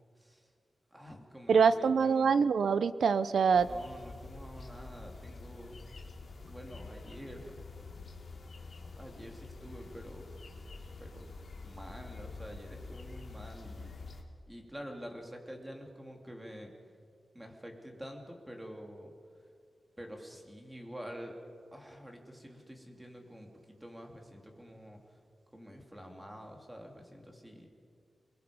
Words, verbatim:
Como Pero has tomado algo ahorita, o sea, no, no he tomado nada. Tengo, bueno, ayer, ayer sí estuve, pero, pero mal, o sea, ayer estuve muy mal. Y, y claro, la resaca ya no es como que me, me afecte tanto, pero, pero sí, igual, ah, ahorita sí lo estoy sintiendo como un poquito más, me siento como, como inflamado, ¿sabes? Me siento así.